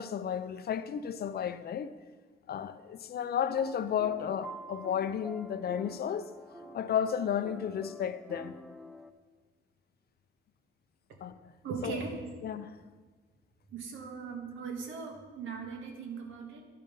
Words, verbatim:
survival, fighting to survive, right? Uh, it's not just about uh, avoiding the dinosaurs, but also learning to respect them. Uh, so, Okay. yeah. So um, also now that I think about it,